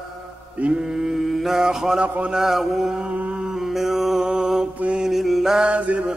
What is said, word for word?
إِنَّا خَلَقْنَاهُم مِّن طِينٍ لَّازِبٍ